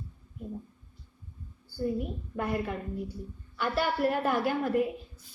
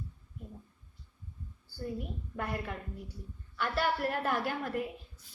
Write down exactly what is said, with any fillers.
सुईनी बाहेर काढून घेतली. आता आपल्याला धाग्यामध्ये